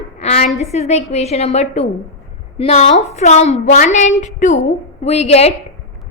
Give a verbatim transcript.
and this is the equation number two. Now from one and two we get